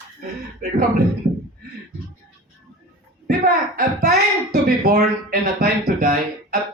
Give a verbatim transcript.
Di ba? A time to be born and a time to die, at